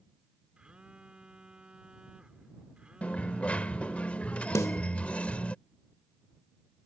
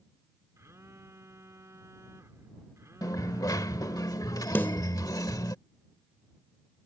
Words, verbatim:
(no speech)